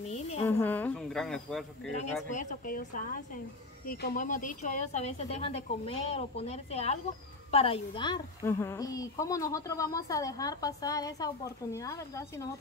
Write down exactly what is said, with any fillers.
familia. Uh-huh. Es un gran esfuerzo que, gran ellos, esfuerzo hacen. que ellos hacen. Y como hemos dicho, ellos a veces dejan de comer o ponerse algo para ayudar. Uh-huh. Y cómo nosotros vamos a dejar pasar esa oportunidad, ¿verdad? Si nosotros